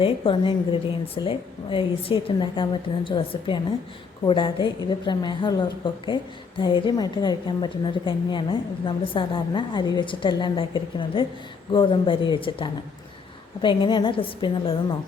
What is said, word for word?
കുറഞ്ഞ ഇൻഗ്രീഡിയൻസിൽ ഈസി ആയിട്ട് ഉണ്ടാക്കാൻ പറ്റുന്നൊരു റെസിപ്പിയാണ്. കൂടാതെ ഇത് പ്രമേഹമുള്ളവർക്കൊക്കെ ധൈര്യമായിട്ട് കഴിക്കാൻ പറ്റുന്ന ഒരു കഞ്ഞിയാണ്. ഇത് നമ്മൾ സാധാരണ അരി വെച്ചിട്ടല്ല ഉണ്ടാക്കിയിരിക്കുന്നത്, ഗോതമ്പ് അരി വെച്ചിട്ടാണ്. അപ്പോൾ എങ്ങനെയാണ് റെസിപ്പി എന്നുള്ളത് നോക്കാം.